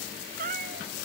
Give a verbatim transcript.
(no speech)